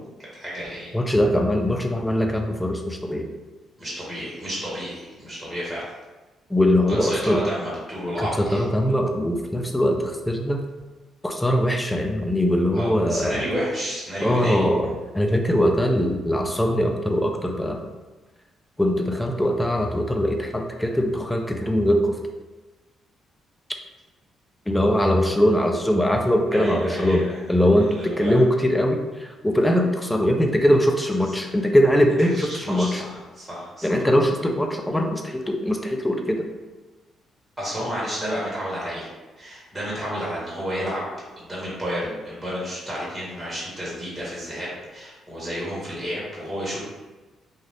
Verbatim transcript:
كانت حاجه ايه. الماتش ده كمان، الماتش ده عمل لك هم فارس مش طبيعي. مش طبيعي مش طبيعي مش طبيعي فعلا. واللي كانت هو سيطره اصلا تامه بالطول كانت والعرض. سيطرة تامة، وفي نفس الوقت خسرنا خسارة وحشة يعني، واللي هو اه سيناريو وحش، سيناريو يضايق. اه انا فاكر وقتها اللي عصبني اكتر واكتر بقى، كنت دخلت وقتها على تويتر لقيت حد كاتب دخان كتير من غير كفتة، اللي هو على برشلونة، على اساس هو عارف إن هو بيتكلم على ايوه برشلونة، ايوه. اللي هو انتوا بتتكلموا كتير قوي وفي الاخر بتخسروا. يا ابني انت كده ما شفتش الماتش، انت كده قالب ايه ما شفتش الماتش. صح صح يعني انت صح. لو شفت الماتش عمرك مستحيل تقول- مستحيل تقول كده. اصل هو معلش، ده بقى متعود على ايه؟ ده متعود على ان هو يلعب قدام البايرن، البايرن شوط عليه اتنين وعشرين تسديده في الذهاب وزيهم في الاياب، وهو يشوط